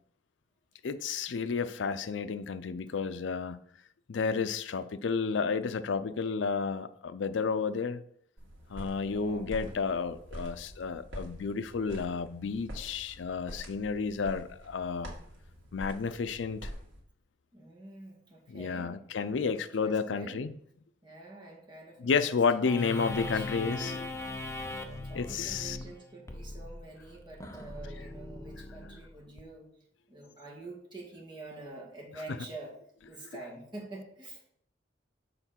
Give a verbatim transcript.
It's really a fascinating country because uh, there is tropical. Uh, it is a tropical uh, weather over there. Uh, you get uh, uh, s- uh, a beautiful uh, beach. Uh, sceneries are uh, magnificent. Mm, okay. Yeah, can we explore the That's good. country? Yeah, I'm kind of Guess what interested. the name of the country is? Of the It's regions could be so many, but uh, you know, which country would you? Are you taking me on a adventure this time?